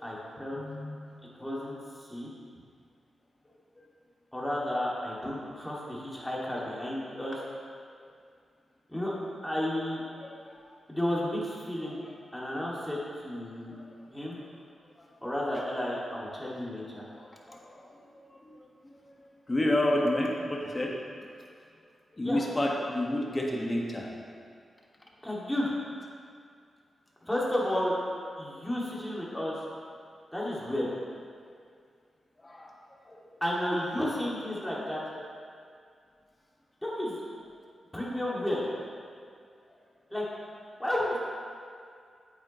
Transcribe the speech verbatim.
I felt it wasn't safe, or rather, I don't trust the hitchhiker behind us. You know, I there was mixed feeling, and I now said to him, or rather, Eli, I will tell you later. Do you hear what, you what he said? He yeah. whispered, "You would get it later." Like, dude, first of all, you sitting with us, that is weird. And now you saying things like that, that is premium weird. Like, why would